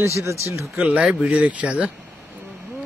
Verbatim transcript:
ढुक्यो live video देखियो आज।